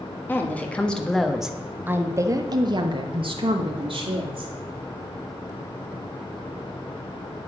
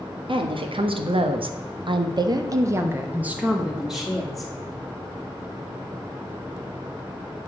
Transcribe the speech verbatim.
And if it comes to blows, I'm bigger and younger and stronger than she is.